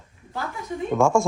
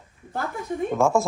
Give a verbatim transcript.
বাতাস